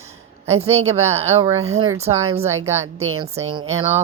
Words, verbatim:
I think about over a hundred times I got dancing, and all